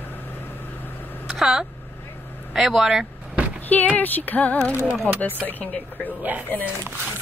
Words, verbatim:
Huh? I have water. Here she comes. I'm gonna hold this so I can get crew yes. in it.